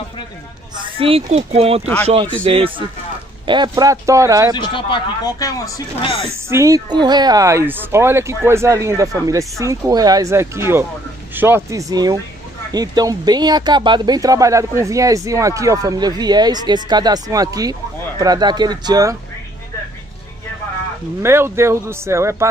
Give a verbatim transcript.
Cinco conto o short desse. É pra torar. É pra... aqui, qualquer uma, cinco reais. Cinco reais. Olha que coisa linda, família. Cinco reais aqui, ó. Shortzinho. Então, bem acabado, bem trabalhado com viezinho aqui, ó, família. Viés, esse cadastrinho aqui, pra dar aquele tchan. Meu Deus do céu, é pra